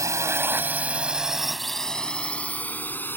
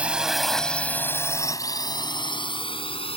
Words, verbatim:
(no speech)